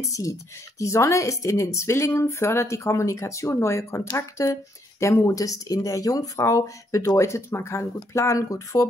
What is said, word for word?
zieht. Die Sonne ist in den Zwillingen, fördert die Kommunikation, neue Kontakte. Der Mond ist in der Jungfrau, bedeutet, man kann gut planen, gut vorbereiten.